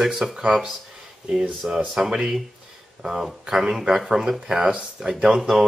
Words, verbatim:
Six of Cups is uh, somebody uh, coming back from the past. I don't know